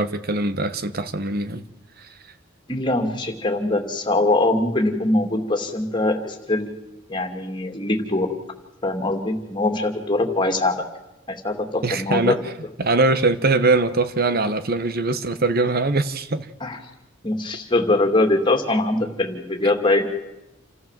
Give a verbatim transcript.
في الكلام بأكسنت أحسن مني يعني. لا مفيش الكلام ده لسه، هو اه ممكن يكون موجود بس انت ستيل يعني ليك دورك. فاهم قصدي؟ ان هو مش هياخد دورك، هو هيساعدك هيساعدك اكتر ما هو يعني بياخد دورك. أنا مش هينتهي بيا المطاف يعني على أفلام إيجي بيست بترجمها يعني. مش للدرجه دي، انت اصلا عندك في الفيديوهات باين.